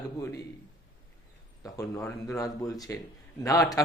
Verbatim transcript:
তখন নরেন্দ্রনাথ বলছেন, না